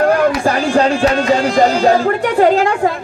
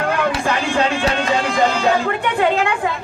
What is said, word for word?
சாணி சாணி சாணி சாணி சாணி சாணி குடிச்சா சரியானா சார்